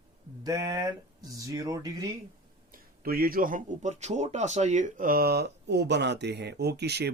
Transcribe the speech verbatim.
Than zero degree. तो ये जो हम ऊपर छोटा सा ये ओ बनाते हैं, ओ की शेप